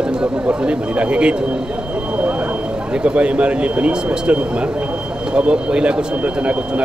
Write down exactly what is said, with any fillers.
गर्नुपर्छ नै भनिराखेकै थियौँ। नेकपा एमाले पनि स्पष्ट रूपमा अब पहिलाको संरचनाको चुनाव